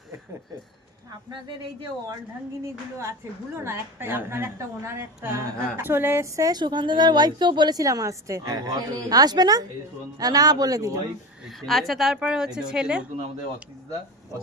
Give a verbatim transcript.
আপনাদের এই যে অর্ধাঙ্গিনীগুলো আছে গুলো না একটা আপনার একটা ওনার একটা চলে এসেছে সুকান্তদার ওয়াইফকেও বলেছিলাম আসতে আসবে না না বলে দিল আচ্ছা তারপরে হচ্ছে ছেলে আমাদের অতিথিদা